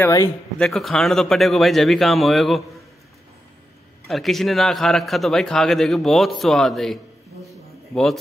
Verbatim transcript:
भाई देखो खाना तो पड़ेगा भाई, जब भी काम होएगा। और किसी ने ना खा रखा तो भाई खा के देखो, बहुत स्वाद है, बहुत